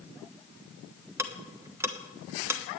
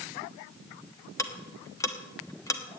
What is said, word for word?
(no speech)